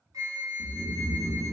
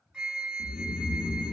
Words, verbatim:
(no speech)